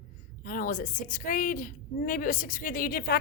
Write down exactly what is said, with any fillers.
I don't know, was it sixth grade? Maybe it was sixth grade that you did fact